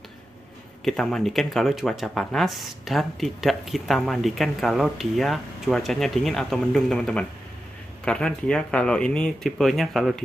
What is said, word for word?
Kita mandikan kalau cuaca panas dan tidak kita mandikan kalau dia cuacanya dingin atau mendung, teman-teman. Karena dia kalau ini tipenya kalau di